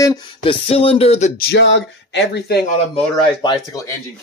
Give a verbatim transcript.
the cylinder, the jug, everything on a motorized bicycle engine.